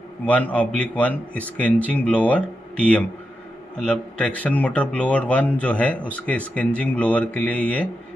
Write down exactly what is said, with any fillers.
one oblique one स्केंजिंग blower T M, मतलब traction motor blower one जो है उसके स्केंजिंग ब्लोअर के लिए ये